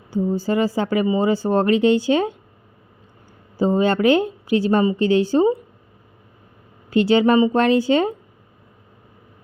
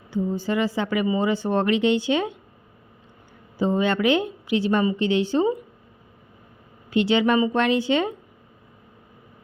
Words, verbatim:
તો સરસ આપણે મોરસ ઓગળી ગઈ છે. તો હવે આપણે ફ્રીજમાં મૂકી દઈશું. ફ્રીઝરમાં મૂકવાની છે.